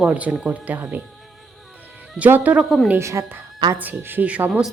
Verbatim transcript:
বর্জন করতে হবে। যত রকম নেশা আছে সেই সমস্ত